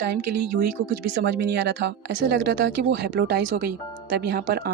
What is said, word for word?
Time के लिए Yui को कुछ भी समझ में नहीं आ रहा था। ऐसा लग रहा था कि वो हिप्नोटाइज हो गई। तब यहाँ पर